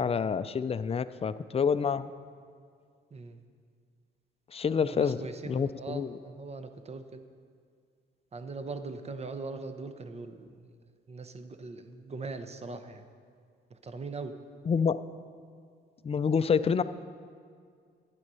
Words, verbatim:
على شلة هناك فكنت بقعد معاهم. امم الشلة ناس الفاسدة اللي هم كويسين، في اه السجون. هو انا كنت اقول كده. عندنا برضه اللي كانوا بيقعدوا ورا دول كانوا بيقولوا الناس الج- الجمال الصراحة يعني، محترمين قوي. هم هم بيبقوا مسيطرين